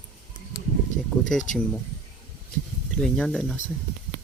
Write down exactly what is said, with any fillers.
Cái cụ thể chỉnh một thì lấy nhau đợi nó xem